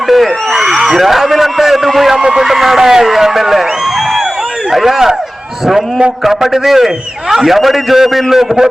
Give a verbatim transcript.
గ్రామీలంతా ఎదుగుపోయి అమ్ముకుంటున్నాడా MLA? అయ్యా, సొమ్ము కపటిది, ఎవడి జోబిల్లోకి